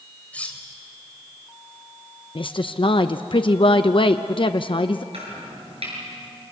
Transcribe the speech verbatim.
Mister Slide is pretty wide awake, whatever side he's on.